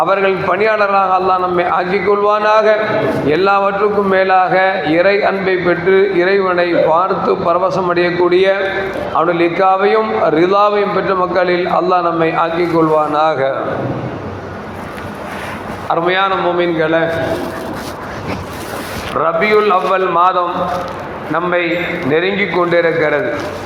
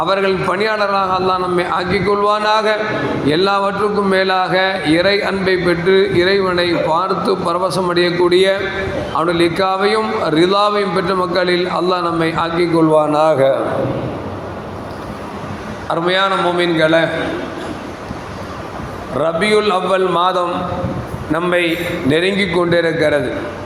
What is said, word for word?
அவர்கள் பணியாளராக அல்லாஹ் நம்மை ஆக்கிக் கொள்வானாக. எல்லாவற்றுக்கும் மேலாக இறை அன்பை பெற்று இறைவனை பார்த்து பரவசம் அடையக்கூடிய அவனுடைய லிக்காவையும் ரிதாவையும் பெற்ற மக்களில் அல்லாஹ் நம்மை ஆக்கிக் கொள்வானாக. அருமையான முஃமின்களே, ரபியுல் அவ்வல் மாதம் நம்மை நெருங்கி கொண்டிருக்கிறது.